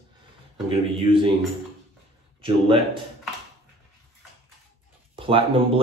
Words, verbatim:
I'm going to be using Gillette Platinum Blade.